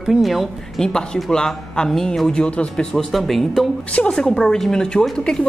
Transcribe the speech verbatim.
opinião, em particular a minha ou de outras pessoas também. Então, se você comprar o Redmi Note oito, o que, que